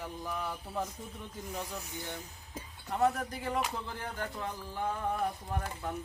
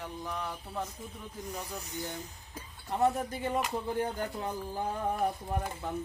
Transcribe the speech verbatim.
আল্লাহ তোমার কুদরতির নজর দিয়ে আমাদের দিকে লক্ষ্য করিয়া দেখো আল্লাহ, তোমার এক বান্দা